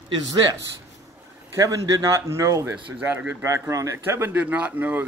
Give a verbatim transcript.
is this. Kevin did not know this. Is that a good background? Kevin did not know